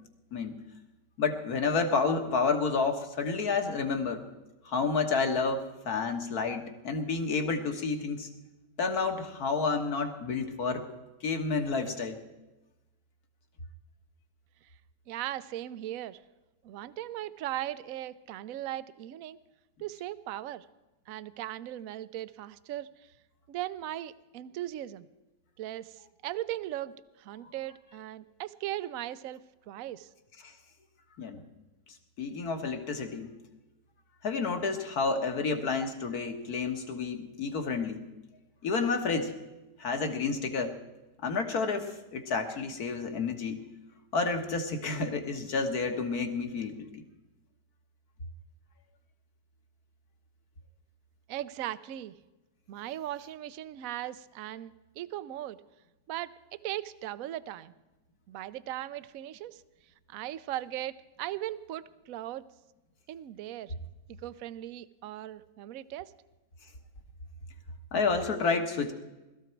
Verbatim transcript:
I mean, but whenever power, power goes off, suddenly I remember how much I love fans, light, and being able to see things turn out how I'm not built for caveman lifestyle. Yeah, same here. One time I tried a candlelight evening to save power, and candle melted faster than my enthusiasm. Plus, everything looked haunted, and I scared myself twice. Yeah. Speaking of electricity, have you noticed how every appliance today claims to be eco-friendly? Even my fridge has a green sticker. I'm not sure if it actually saves energy or if the sticker is just there to make me feel guilty. Exactly. My washing machine has an eco mode, but it takes double the time. By the time it finishes, I forget I even put clothes in there, eco friendly or memory test. I also tried switch.